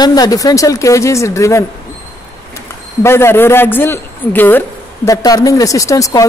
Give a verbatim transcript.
When the differential cage is driven by the rear axle gear, the turning resistance called